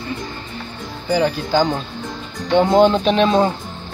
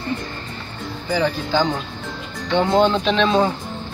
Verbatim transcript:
Pero aquí estamos. De todos modos no tenemos